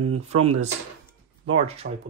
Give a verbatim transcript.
from this large tripod.